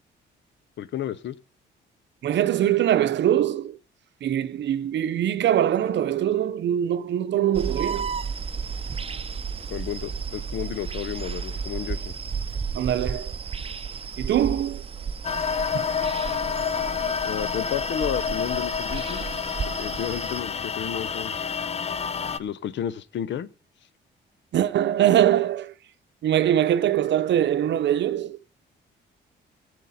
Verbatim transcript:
¿Por qué una avestruz? Imagínate subirte a un avestruz y, y- y ir cabalgando en tu avestruz, no, no, no todo el mundo podría. Buen punto. Es como un dinosaurio moderno, como un Yoshi. Ándale. ¿Y tú? Para comparte la opinión del servicio, definitivamente los que tenemos son los colchones Spring Air. Ima- Imagínate acostarte en uno de ellos.